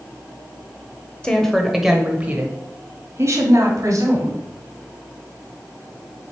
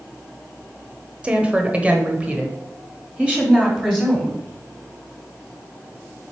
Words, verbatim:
Sandford again repeated. "He should not presume."